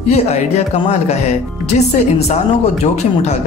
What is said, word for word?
ये आइडिया कमाल का है, जिससे इंसानों को जोखिम उठाकर